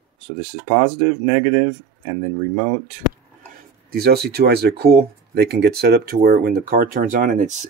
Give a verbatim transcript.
So this is positive, negative, and then remote. These L C two eyes are cool. They can get set up to where when the car turns on and it's